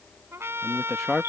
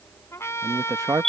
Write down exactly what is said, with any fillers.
And with a sharp